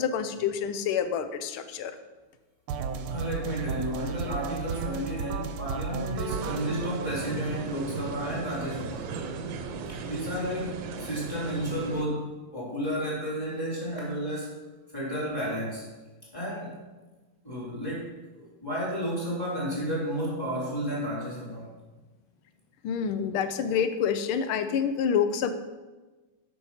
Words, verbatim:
the Constitution say about its structure? Let me tell you, under Article seventy-nine, Parliament is consist of President, Lok Sabha and Rajya Sabha. These are the system ensure both popular representation as well as federal balance. And uh, like why the Lok Sabha considered more powerful than Rajya Sabha? Hmm, that's a great question. I think the Lok Sabha